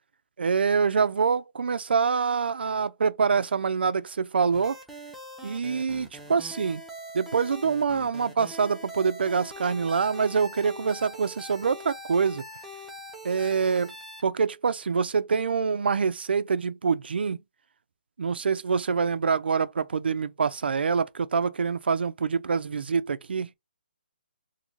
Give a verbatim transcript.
Eh, eu já vou começar a preparar essa marinada que você falou e, tipo assim, depois eu dou uma uma passada pra poder pegar as carnes lá, mas eu queria conversar com você sobre outra coisa. Eh, porque, tipo assim, você tem um uma receita de pudim, não sei se você vai lembrar agora pra poder me passar ela, porque eu estava querendo fazer um pudim para as visitas aqui.